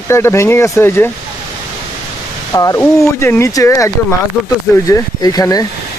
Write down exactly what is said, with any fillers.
এটা ভেঙে গেছে এই যে। আর ওই যে নিচে একজন মাছ ধরতেছে ওই যে এইখানে।